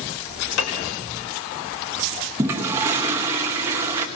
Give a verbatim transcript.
(no speech)